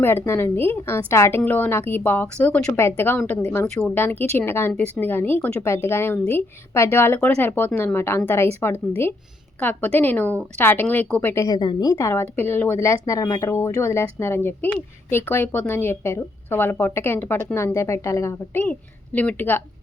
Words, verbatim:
పెడుతున్నానండి. స్టార్టింగ్లో నాకు ఈ బాక్స్ కొంచెం పెద్దగా ఉంటుంది, మనకు చూడడానికి చిన్నగా అనిపిస్తుంది కానీ కొంచెం పెద్దగానే ఉంది. పెద్దవాళ్ళకి కూడా సరిపోతుంది అనమాట, అంత రైస్ పడుతుంది. కాకపోతే నేను స్టార్టింగ్లో ఎక్కువ పెట్టేసేదాన్ని, తర్వాత పిల్లలు వదిలేస్తున్నారనమాట, రోజు వదిలేస్తున్నారని చెప్పి ఎక్కువ అయిపోతుందని చెప్పారు. సో వాళ్ళ పొట్టకి ఎంత పడుతుందో అంతే పెట్టాలి కాబట్టి లిమిట్గా